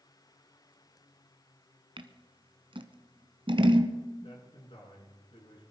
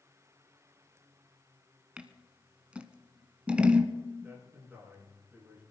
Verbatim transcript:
That's the drawing.